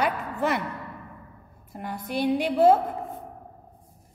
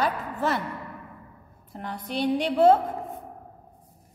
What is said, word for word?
Part one. So now see in the book.